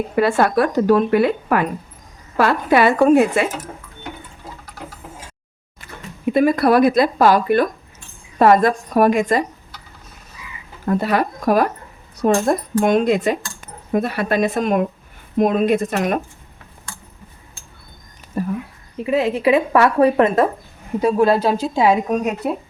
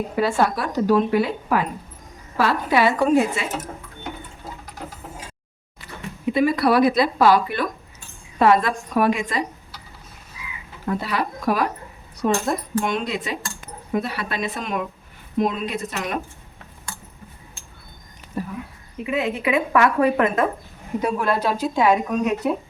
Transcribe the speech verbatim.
एक पेला साखर तर दोन पेले पाणी. पाक तयार करून घ्यायचा आहे. इथं मी खवा घेतला आहे पाव किलो ताजा खवा घ्यायचा आहे. आता हा खवा थोडासा मळून घ्यायचा आहे. थोडंसं हाताने असं मोड मोडून घ्यायचं चांगलं. हा इकडे एकीकडे पाक होईपर्यंत इथं गुलाबजामची तयारी करून घ्यायची.